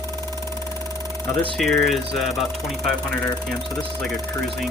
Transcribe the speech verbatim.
Now this here is uh, about twenty-five hundred R P M, so this is like a cruising